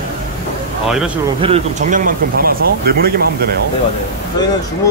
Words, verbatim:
아, 이런 식으로 회를 좀 정량만큼 담아서 내보내기만 하면 되네요. 네, 맞아요. 저희는 주문